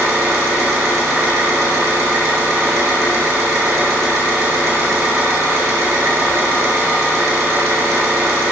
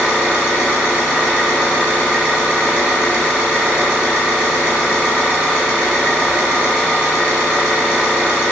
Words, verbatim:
(no speech)